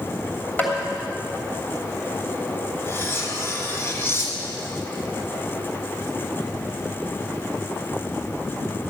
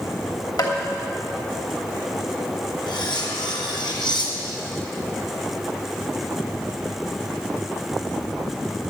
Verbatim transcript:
(no speech)